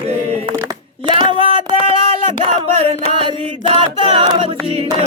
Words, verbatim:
या वादळाला घाबरणारी जात आमची